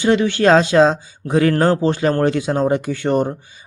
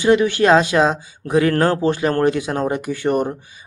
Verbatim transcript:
दुसऱ्या दिवशी आशा घरी न पोहोचल्यामुळे तिचा नवरा किशोर